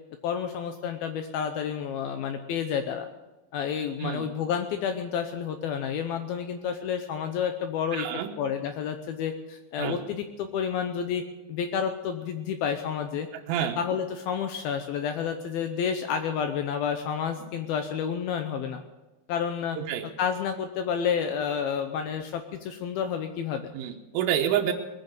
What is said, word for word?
কর্মসংস্থানটা বেশ তাড়াতাড়ি ম মানে পেয়ে যায় তারা। আ এই মানে ওই হুম। ভোগান্তিটা কিন্তু আসলে হতে হয় না। এর মাধ্যমে কিন্তু আসলে সমাজেও একটা বড় ইফেক্ট পড়ে। দেখা যাচ্ছে যে অ্যা হ্যাঁ। অতিরিক্ত পরিমাণ যদি বেকারত্ব বৃদ্ধি পায় সমাজে, হ্যাঁ। তাহলে তো সমস্যা আসলে। দেখা যাচ্ছে যে দেশ আগে বাড়বে না বা সমাজ কিন্তু আসলে উন্নয়ন হবে না। কারণ ওটাই। আ কাজ না করতে পারলে আ মানে সবকিছু সুন্দর হবে কিভাবে? হুম, ওটাই। এবার ব্যাপ